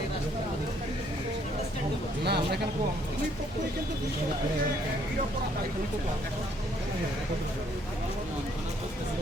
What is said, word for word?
না আমরা এখানে কম